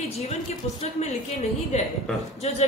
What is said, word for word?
जीवन की पुस्तक में लिखे नहीं गए जो